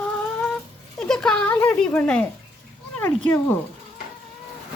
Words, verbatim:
എൻ്റെ കാലടി പെണ്ണേ ഇങ്ങനെ കളിക്കാവോ?